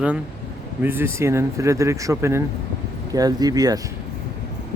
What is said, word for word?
Müzisyenin Frédéric Chopin'in geldiği bir yer.